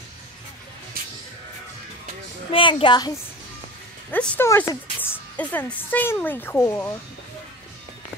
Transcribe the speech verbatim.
Man, guys, this store is, is insanely cool.